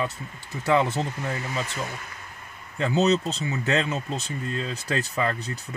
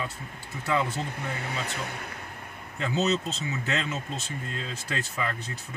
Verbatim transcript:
totale zonnepanelen, maar het is wel ja, een mooie oplossing, een moderne oplossing die je steeds vaker ziet voor